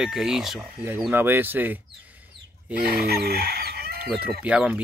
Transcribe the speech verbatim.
que hizo y algunas veces eh, lo estropeaban bien.